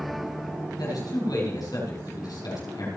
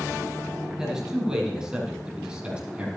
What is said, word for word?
That is too weighty a subject to be discussed here.